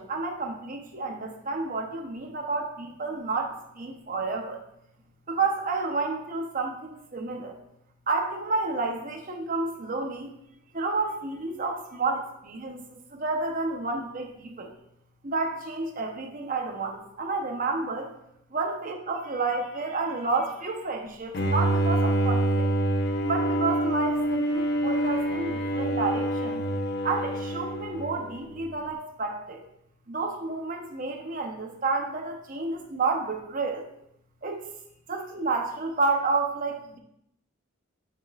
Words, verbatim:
And I completely understand what you mean about people not staying forever because I went through something similar. I think my realization comes slowly through a series of small experiences rather than one big event that changed everything at once. And I remember one phase of life where I lost few friendships not because of conflict but because life simply pulled us in different directions and it shook me more deeply than I expected. Those moments made me understand that a change is not betrayal. It's just a natural part of like